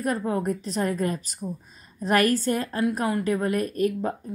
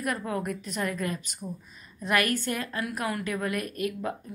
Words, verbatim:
कर पाओगे इतने सारे ग्रेप्स को। राइस है अनकाउंटेबल है, एक